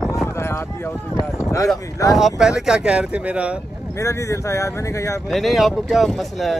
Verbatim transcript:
आप ही आओ तो यार। आप पहले क्या कह रहे थे? मेरा मेरा नहीं दिल था यार, मैंने कहा यार नहीं नहीं आपको क्या मसला है?